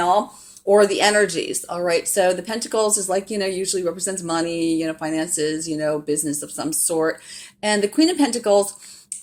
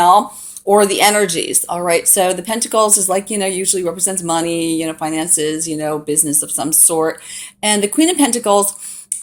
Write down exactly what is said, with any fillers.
or the energies. All right. So the Pentacles is like, you know, usually represents money, you know, finances, you know, business of some sort. And the Queen of Pentacles